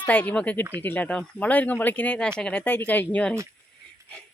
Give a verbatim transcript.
തരിമൊക്കെ കിട്ടിയിട്ടില്ല കേട്ടോ. നമ്മളൊരുങ്ങുമ്പോഴേക്കിന് റേഷൻ കടയിൽ തരി കഴിഞ്ഞു പറയും.